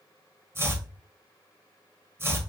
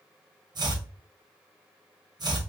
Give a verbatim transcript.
(no speech)